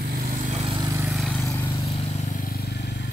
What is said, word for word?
(no speech)